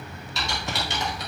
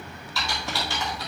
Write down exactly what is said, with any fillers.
(no speech)